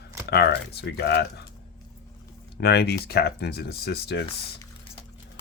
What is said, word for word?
All right, so we got nineties captains and assistants.